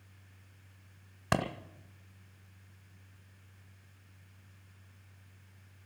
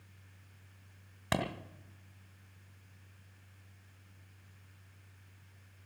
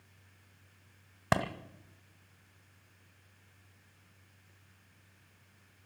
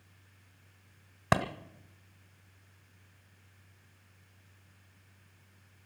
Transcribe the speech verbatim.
(no speech)